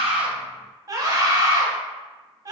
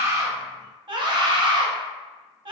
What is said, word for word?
(no speech)